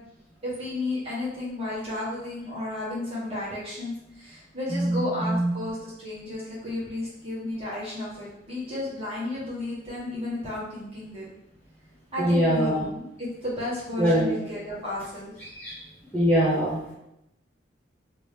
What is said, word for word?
If we need anything while traveling or having some directions, we'll just go ask first the strangers, like, could you please give me direction of it? We just blindly believe them even without thinking it. I think we Yeah, it's the best version well, we'll get of ourselves. yeah.